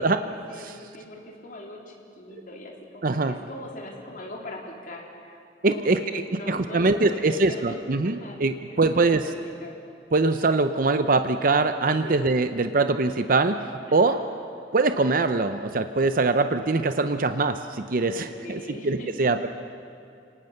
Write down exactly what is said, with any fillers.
Ajá. Sí, porque es como algo chiquito y así como que es Ajá. como se me hace como algo para picar, Es es que es que no no justamente es es eso, ujú, ajá, eh, pue puedes explicar. puedes usarlo como algo para aplicar antes de del plato principal, Ajá. o puedes comerlo, o sea, puedes agarrar, pero tienes que hacer muchas más si quieres si quieres que Sí. sea